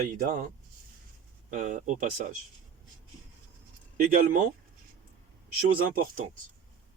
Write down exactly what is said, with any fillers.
Aïda, hein, euh, au passage. Également, chose importante,